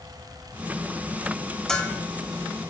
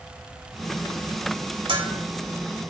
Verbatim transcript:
(no speech)